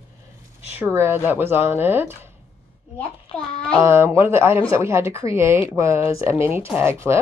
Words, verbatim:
shred that was on it. Yep, guys. Um, one of the items that we had to create was a mini tag flip.